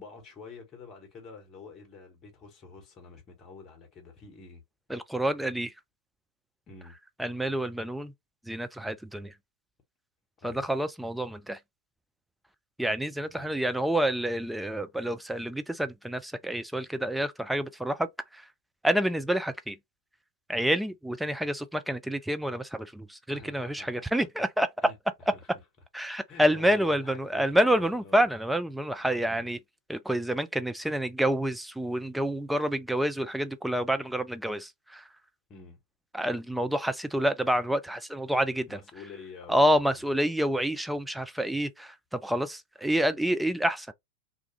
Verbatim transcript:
بقعد شويه كده بعد كده اللي هو ايه ده البيت هس هس انا مش متعود على كده في ايه. القرآن قال ايه؟ امم المال والبنون زينة الحياة الدنيا. فده ايوه خلاص موضوع منتهي. يعني ايه زينة الحياة؟ يعني هو ال... ال... لو سأل... لو جيت تسأل في نفسك اي سؤال كده، ايه اكتر حاجة بتفرحك؟ انا بالنسبة لي حاجتين: عيالي، وتاني حاجة صوت مكنة الاي تي ام وانا بسحب الفلوس. غير كده مفيش حاجة تانية. المال المال والبنون، المال والبنون اه فعلا، المال والبنون ح- يعني كويس. زمان كان نفسنا نتجوز ونجرب الجواز والحاجات دي كلها، وبعد ما جربنا الجواز امم الموضوع حسيته لا، ده بعد الوقت حسيت الموضوع عادي جدا. مسؤوليه اه، و مسؤولية وعيشة ومش عارفة ايه. طب خلاص، ايه قال ايه ايه الاحسن؟